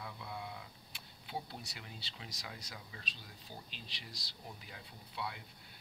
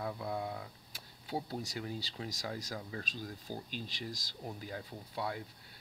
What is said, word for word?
have a four point seven inch screen size uh, versus the four inches on the iPhone five.